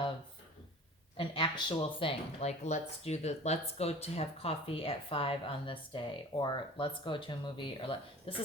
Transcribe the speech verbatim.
of an actual thing, like let's do the let's go to have coffee at five on this day, or let's go to a movie, or let this is